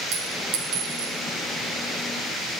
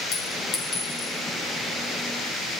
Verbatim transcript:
(no speech)